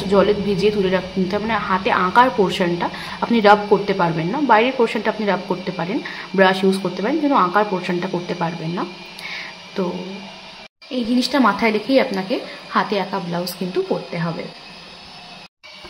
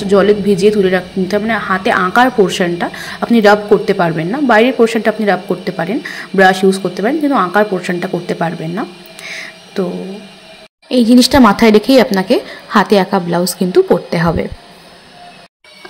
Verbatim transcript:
জলে ভিজিয়ে তুলে রাখতে নিতে হবে, মানে হাতে আঁকার পোর্শনটা আপনি রাব করতে পারবেন না, বাইরের পোর্শনটা আপনি রাব করতে পারেন, ব্রাশ ইউজ করতে পারেন, কিন্তু আঁকার পোর্শনটা করতে পারবেন না। তো এই জিনিসটা মাথায় রেখেই আপনাকে হাতে আঁকা ব্লাউজ কিন্তু পরতে হবে।